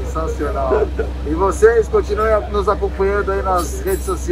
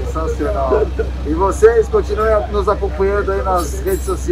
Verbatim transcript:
Sensacional. E vocês continuem nos acompanhando aí nas redes sociais.